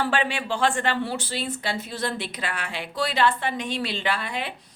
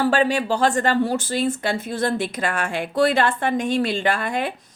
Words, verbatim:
नवंबर में बहुत ज़्यादा मूड स्विंग्स, कंफ्यूजन दिख रहा है, कोई रास्ता नहीं मिल रहा है।